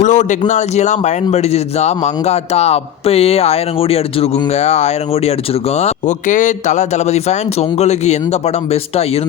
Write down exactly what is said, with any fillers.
இவ்வளோ டெக்னாலஜியெல்லாம் பயன்படுத்திட்டு தான் மங்காத்தா அப்பயே ஆயிரம் கோடி அடிச்சிருக்குங்க ஆயிரம் கோடி அடிச்சிருக்கோம். ஓகே, தல தளபதி ஃபேன்ஸ், உங்களுக்கு எந்த படம் பெஸ்ட்டாக இருந்து